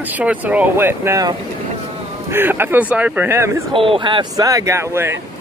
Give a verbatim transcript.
Shorts are all wet now. I feel sorry for him. His whole half side got wet.